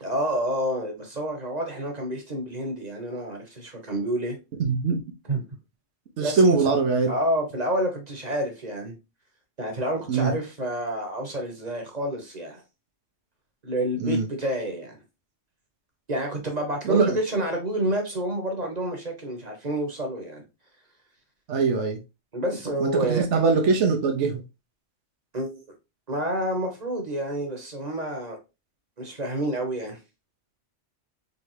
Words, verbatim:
آه، آه، بس هو كان واضح إن هو كان بيشتم بالهندي، يعني أنا ما عرفتش هو كان بيقول إيه. بس تشتمه بس بالعربي عادي. آه، في الأول ما كنتش عارف يعني، يعني في الأول ما كنتش إمم، عارف آه، أوصل إزاي خالص يعني للبيت إمم. بتاعي يعني. يعني كنت بابعت لهم والله location على Google Maps وهم برضه عندهم مشاكل مش عارفين يوصلوا يعني. أيوه، أيوه. بس ما أنت و كنت تفتح بقى الlocation وتوجّهه. إمم، ما المفروض يعني، بس هم مش فاهمين أوي يعني.